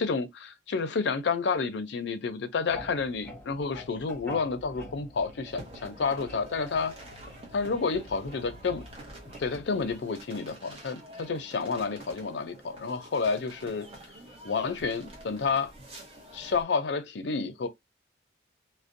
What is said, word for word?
这种就是非常尴尬的一种经历，对不对？大家看着你，然后手足无乱的到处奔跑，去想想抓住他，但是他他如果一跑出去，他根本对他根本就不会听你的话，他他就想往哪里跑就往哪里跑，然后后来就是完全等他消耗他的体力以后。